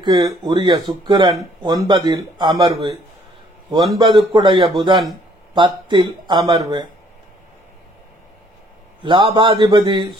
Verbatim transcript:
க்கு உரிய சுக்கிரன் ஒன்பதில் அமர்வு, ஒன்பதுக்குடைய புதன் பத்தில் அமர்வு. லாபாதிபதி